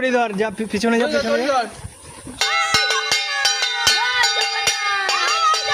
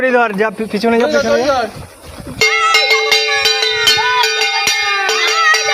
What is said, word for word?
ধর যা পিছনে যা পিছনে